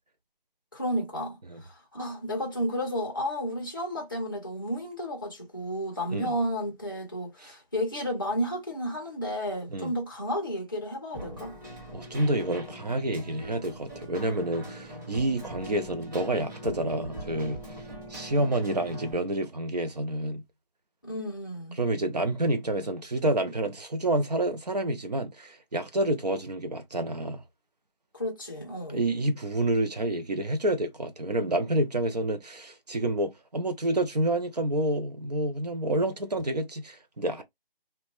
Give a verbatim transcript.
그러니까. 네. 아 내가 좀 그래서 아 우리 시엄마 때문에 너무 힘들어 가지고 음. 남편한테도 얘기를 많이 하기는 하는데 좀 음. 더 강하게 얘기를 해 봐야 될까? 어 좀 더 이거를 강하게 얘기를 해야 될 것 같아요. 왜냐면은 이 관계에서는 너가 약자잖아. 그 시어머니랑 이제 며느리 관계에서는. 음음. 그러면 이제 남편 입장에서는 둘 다 남편한테 소중한 사람 사람이지만 약자를 도와주는 게 맞잖아. 그렇지. 어. 이 이 부분을 잘 얘기를 해 줘야 될 것 같아요. 왜냐면 남편 입장에서는 지금 뭐 '아 뭐 둘 다 중요하니까 뭐 뭐 그냥 뭐 얼렁뚱땅 되겠지.' 근데 아